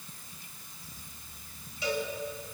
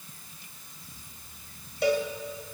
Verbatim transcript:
(no speech)